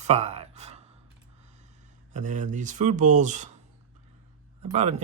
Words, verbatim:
five. And then these food bowls, about an